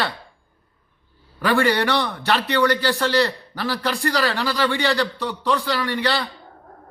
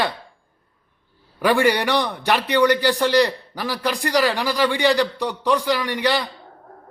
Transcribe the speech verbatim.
ರವಿಡಿ ಏನು ಜಾರಕಿಹೊಳಿ ಕೇಸಲ್ಲಿ ನನ್ನ ಕರ್ಸಿದ್ದಾರೆ, ನನ್ನ ಹತ್ರ ವಿಡಿಯೋ ಇದೆ, ತೋರಿಸ್ತಾರೆ ನಿನಗೆ.